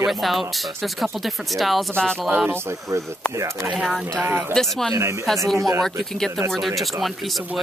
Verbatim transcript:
without. There's a couple different styles of atlatl, like where the yeah. and uh, this one has a little more work. You can get them where they're just one piece of wood.